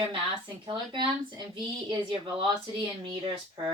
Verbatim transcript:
mass in kilograms, and V is your velocity in meters per